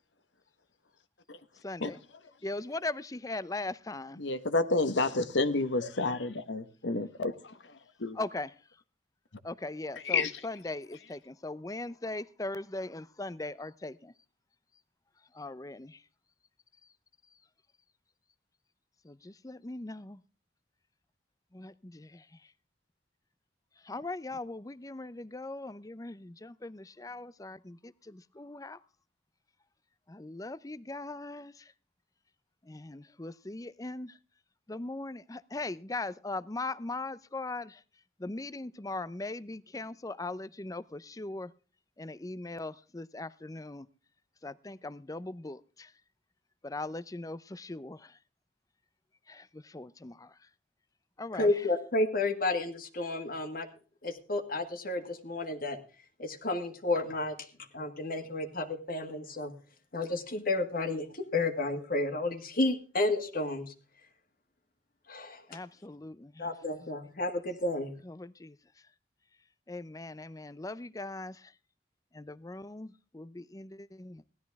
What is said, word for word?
Sunday. Yeah, it was whatever she had last time. Yeah, because I think Doctor Cindy was Saturday and then Coach. Okay. Okay, yeah. So Sunday is taken. So Wednesday, Thursday, and Sunday are taken already. So just let me know what day. All right, y'all. Well, we're getting ready to go. I'm getting ready to jump in the shower so I can get to the schoolhouse. I love you guys. And we'll see you in the morning. Hey, guys, uh, my mod squad, the meeting tomorrow may be canceled. I'll let you know for sure in an email this afternoon because I think I'm double booked. But I'll let you know for sure before tomorrow. All right. Pray for, pray for everybody in the storm. Um, my, it's, I just heard this morning that it's coming toward my um, Dominican Republic family. So, you know, just keep everybody, keep everybody in prayer. All these heat and storms. Absolutely. God bless you. Have a good day. Over Jesus. Amen. Amen. Love you guys. And the room will be ending